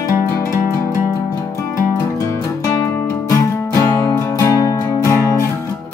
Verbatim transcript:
(no speech)